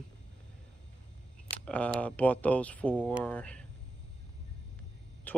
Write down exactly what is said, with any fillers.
Uh, bought those for